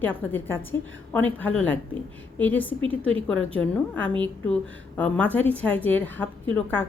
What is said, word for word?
আপনাদের কাছে অনেক ভালো লাগবে। এই রেসিপিটি তৈরি করার জন্য আমি একটু মাঝারি সাইজের হাফ কিলো কাক